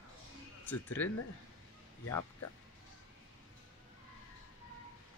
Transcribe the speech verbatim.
cytryny, jabłka.